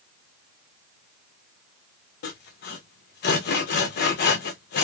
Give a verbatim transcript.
(no speech)